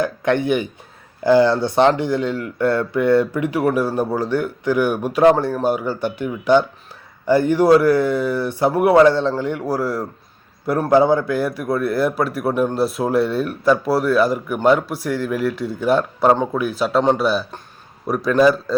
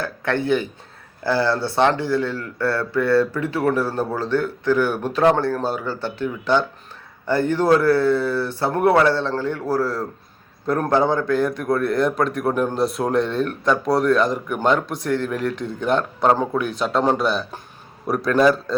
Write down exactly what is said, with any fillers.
கையை அந்த சான்றிதழில் பிடித்து கொண்டிருந்த பொழுது திரு முத்துராமலிங்கம் அவர்கள் தட்டிவிட்டார். இது ஒரு சமூக வலைதளங்களில் ஒரு பெரும் பரபரப்பை ஏற்றி கொ ஏற்படுத்தி கொண்டிருந்த சூழலில் தற்போது அதற்கு மறுப்பு செய்தி வெளியிட்டிருக்கிறார் பரமக்குடி சட்டமன்ற உறுப்பினர்